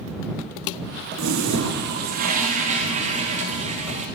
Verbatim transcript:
(no speech)